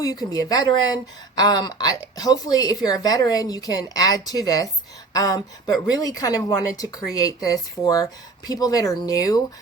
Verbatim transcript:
You can be a veteran. Um, I, hopefully, if you're a veteran, you can add to this. Um, but really kind of wanted to create this for people that are new,